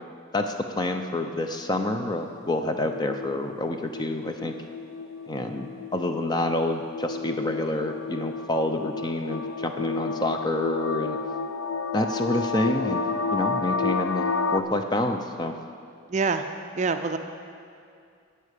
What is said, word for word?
That's the plan for this summer. Uh, we'll head out there for a week or two, I think. And other than that, it'll just be the regular, you know, follow the routine of jumping in on soccer and that sort of thing, and, you know, maintaining the work-life balance. So, Yeah, yeah. Well,